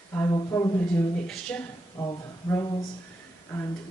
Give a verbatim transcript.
I will probably do a mixture of roles and